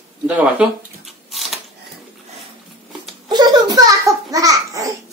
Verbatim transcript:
Entah ke basuh? Bapak.